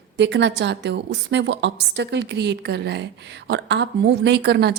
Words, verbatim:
देखना चाहते हो, उसमें वो ऑब्स्टेकल क्रिएट कर रहा है और आप मूव नहीं करना